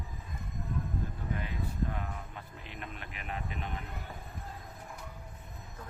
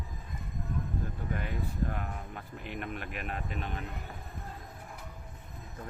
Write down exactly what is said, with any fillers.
So ito guys, uh, mas mainam lagyan natin ng ano. Ito